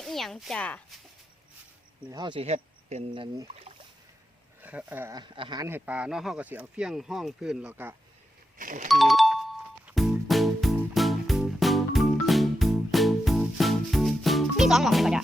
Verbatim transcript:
อีหยังจ้านี่เฮาสิเฮ็ดเป็นอาหารให้ปลาเนาะเฮาก็สิเอาเฟี้ยงห้องพื้นแล้วก็เอาขี้มีสองหม่องเลยบ่จ้ะ